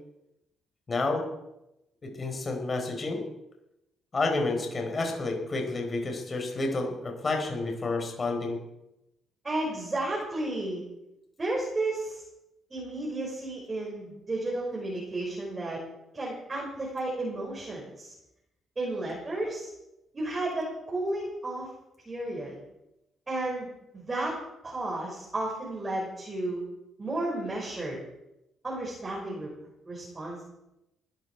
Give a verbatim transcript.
Now, with instant messaging, arguments can escalate quickly because there's little reflection before responding. Exactly. There's this immediacy in digital communication that can amplify emotions. In letters, you had a cooling off period, and that pause often led to more measured, understanding re- responses.